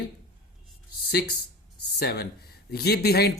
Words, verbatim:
six seven, ये behind